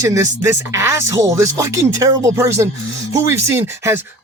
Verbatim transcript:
this this asshole, this fucking terrible person who we've seen has